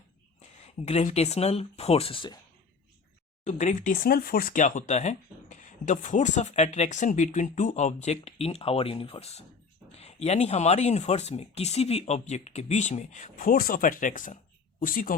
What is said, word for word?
Gravitational force से। तो gravitational force क्या होता है? The force of attraction between two object in our universe, यानी हमारे यूनिवर्स में किसी भी ऑब्जेक्ट के बीच में फोर्स ऑफ अट्रैक्शन, उसी को